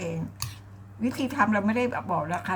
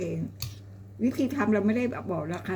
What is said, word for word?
เองวิธีทำเราไม่ได้บอกนะคะ